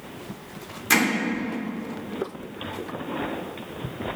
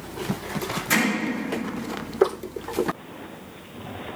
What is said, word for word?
(no speech)